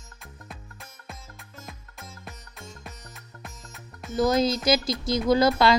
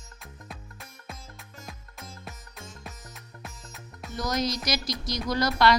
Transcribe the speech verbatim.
লো হিটে টিক্কিগুলো পাঁচ